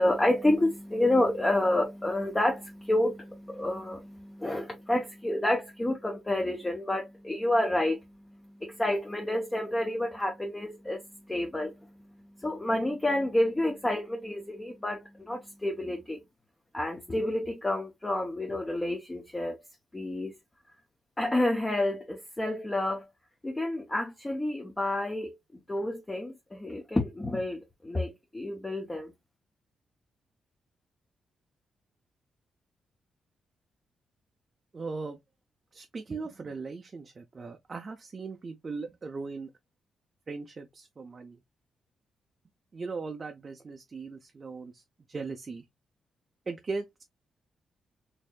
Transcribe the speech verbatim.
Uh, I think this, you know, uh, uh, that's cute. Uh, that's cute. That's cute comparison. But you are right. Excitement is temporary, but happiness is stable. So money can give you excitement easily, but not stability. And stability comes from, you know, relationships, peace, health, self love. You can actually buy those things. You can build, like you build them. Uh, Speaking of relationship, uh, I have seen people ruin friendships for money. You know, all that business deals, loans, jealousy. It gets